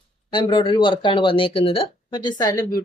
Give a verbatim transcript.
Embroidery വർക്കാണ് വന്നേക്കുന്നത്. മറ്റേ സൈഡിൽ